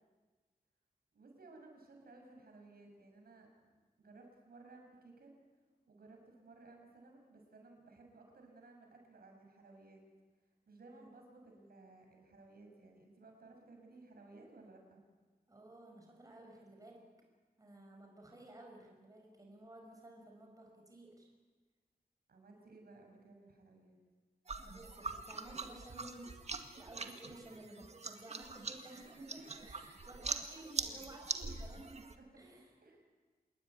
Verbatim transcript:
بُصّي، هو أنا مش شاطرة أوي في الحلويات، يعني أنا جرّبت في مرّة أعمل كيكة، وجرّبت في مرّة أعمل cinnamon، بس أنا باحب أكتر إن أنا أعمل أكل عن الحلويات، مش دايمًا باضبط ال الحلويات يعني. أنتِ بقى بتعرفي تعملي حلويات والّا لأ؟ اه انا شاطرة قوي، خلي بالك. انا مطبخية قوي، خلي بالك، يعني بقعد مثلا في المطبخ كتير. عملتِ إيه بقى قبل كده في الحلويات؟ بص يا ستي، عملت بشاميل. لا قصدي ايه بشاميل ده، قصدي عملت كيكة. وجعتيني جوعتيني كمان.